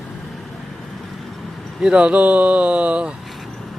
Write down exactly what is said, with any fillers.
你到到